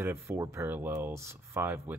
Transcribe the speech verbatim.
I have four parallels, five with